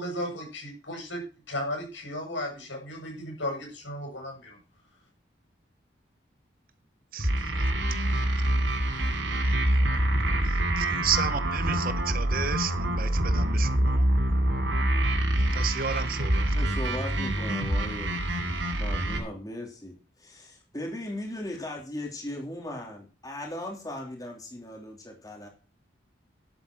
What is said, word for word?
بذار با کی... پشت کمر کیا و ابریشمی رو بگیریم تارگتشون رو بکنم بیرون. سامان نمیخواد چالش من بک بدم به شما، پس یارم صحبت صحبت میکنم. آره ممنونم، مرسی. ببین میدونی قضیه چیه هومن؟ الان فهمیدم سینا الون چه غلط